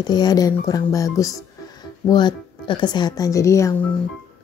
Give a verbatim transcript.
gitu ya, dan kurang bagus buat uh, kesehatan. Jadi yang